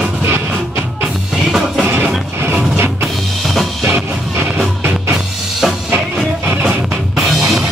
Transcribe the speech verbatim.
(no speech)